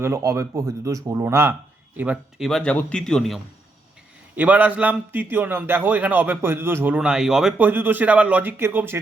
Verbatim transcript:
গেল অব্যপ্য হেতুদোষ হলো না। এবার এবার যাব তৃতীয় নিয়ম। এবার আসলাম তৃতীয় নিয়ম। দেখো এখানে অব্যপ্য হেতুদোষ হলো না। এই অব্যপ্য হেতুদোষের আবার লজিক কিরকম